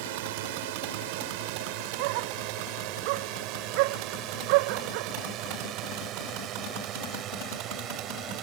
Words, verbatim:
(no speech)